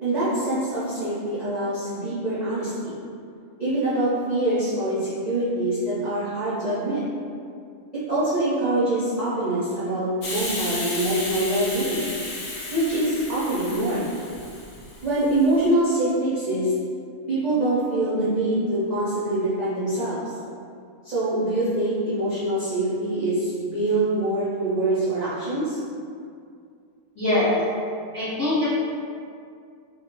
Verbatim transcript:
And that sense of safety allows deeper honesty, even about fears or insecurities that are hard to admit. It also encourages openness about mental and emotional well being, which is often ignored. When emotional safety exists, people don't feel the need to constantly defend themselves. So, do you think emotional safety is built more through words or actions? Yes, I think